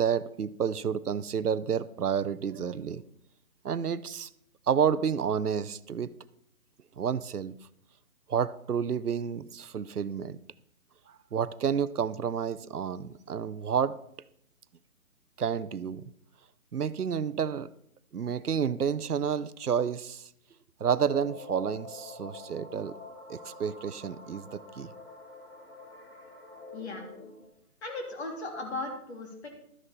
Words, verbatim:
that people should consider their priorities early. And it's about being honest with oneself. What truly brings fulfillment? What can you compromise on? And what can't you? Making inter making intentional choice rather than following societal expectation is the key. Yeah. And it's also about perspective